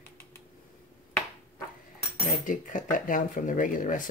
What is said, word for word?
And I did cut that down from the regular recipe.